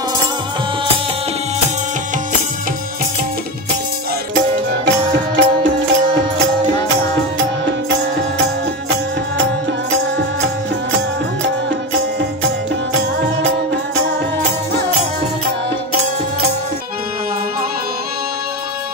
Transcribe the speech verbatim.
(no speech)